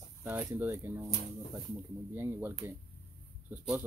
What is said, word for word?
estaba diciendo de que no, no está como que muy bien, igual que su esposo.